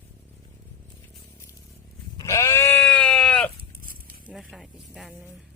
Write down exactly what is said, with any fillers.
นะคะอีกด้านหนึ่ง